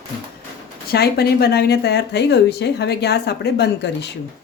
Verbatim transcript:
શાહી પનીર બનાવીને તૈયાર થઈ ગયું છે. હવે ગેસ આપણે બંધ કરીશું.